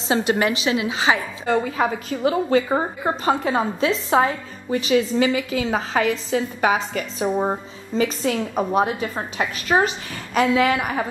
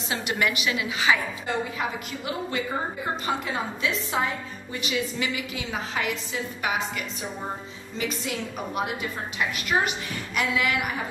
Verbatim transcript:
some dimension and height. So we have a cute little wicker, wicker pumpkin on this side, which is mimicking the hyacinth basket. So we're mixing a lot of different textures. And then I have a